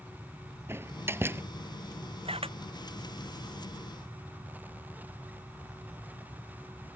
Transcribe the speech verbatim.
(no speech)